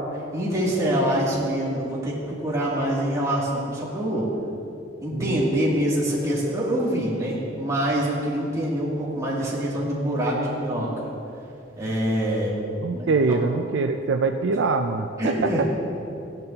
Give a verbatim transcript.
interestrelar isso mesmo, eu vou ter que procurar mais em relação, só para eu entender mesmo essa questão. Eu vi, né? Mas eu queria entender um pouco mais dessa questão de buraco de minhoca. É... Não queira, não queira, você vai pirar, mano.